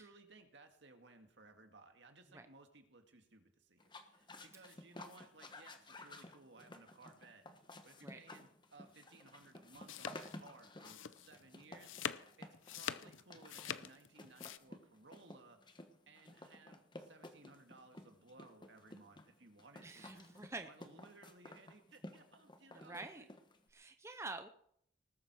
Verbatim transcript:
truly think that's their win for everybody. I just think right. most people are too stupid to see it. Because you know what? Like, yes, it's really cool having a car bed. But if you're right. paying uh, fifteen hundred dollars a month on a car for seven years, it's probably cooler than a nineteen ninety-four Corolla and have seventeen hundred dollars to blow every month if you wanted to. Right. But literally anything else, you know? Right. Yeah.